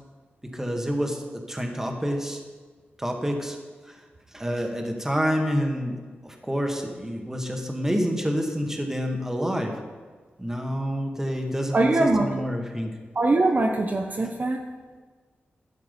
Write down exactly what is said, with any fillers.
because it was a trend topics, topics uh, at the time, and of course it was just amazing to listen to them alive. Now they doesn't Are you a exist Mi- anymore, I think. Are you a Michael Jackson fan?